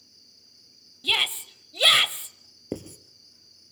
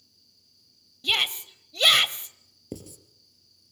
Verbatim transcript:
Yes! Yes!